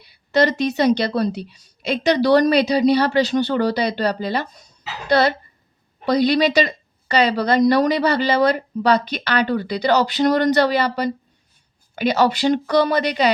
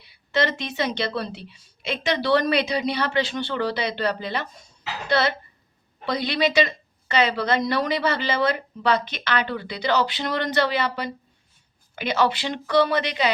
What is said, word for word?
तर ती संख्या कोणती? एकतर दोन मेथडनी हा प्रश्न सोडवता येतोय आपल्याला. तर पहिली मेथड काय बघा, नऊने भागल्यावर बाकी आठ उरते. तर ऑप्शनवरून जाऊया आपण. आणि ऑप्शन क मध्ये काय